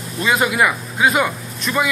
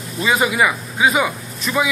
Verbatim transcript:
위에서 그냥 그래서 주방에